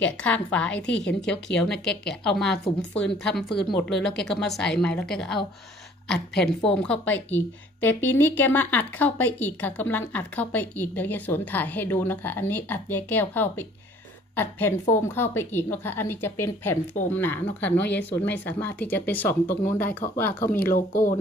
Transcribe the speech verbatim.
แกะข้างฝาไอ้ที่เห็นเขียวๆนะแกแกะเอามาสุมฟืนทำฟืนหมดเลยแล้วแกก็มาใส่ใหม่แล้วแกก็เอาอัดแผ่นโฟมเข้าไปอีกแต่ปีนี้แกมาอัดเข้าไปอีกค่ะกำลังอัดเข้าไปอีกเดี๋ยวยายสนถ่ายให้ดูนะคะอันนี้อัดยายแก้วเข้าไปอัดแผ่นโฟมเข้าไปอีกนะคะอันนี้จะเป็นแผ่นโฟมหนาเนาะค่ะเนาะยายสนไม่สามารถที่จะไปส่องตรงนู้นได้เพราะว่าเขามีโลโก้